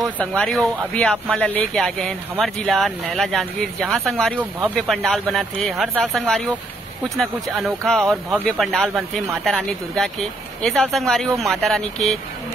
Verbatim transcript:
संगवारी हो अभी आप माला लेके आ गए हैं हमार जिला नैला जांजगीर, जहाँ संगवारी हो भव्य पंडाल बना थे। हर साल संगवारी हो कुछ न कुछ अनोखा और भव्य पंडाल बनते माता रानी दुर्गा के। इस साल संगवारी हो माता रानी के